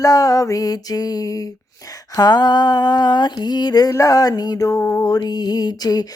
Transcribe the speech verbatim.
लावे છે હા હિરલાની દોરી છે